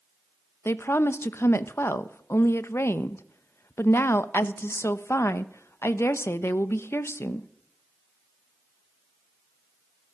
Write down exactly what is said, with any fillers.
They promised to come at twelve, only it rained. But now, as it is so fine, I dare say they will be here soon."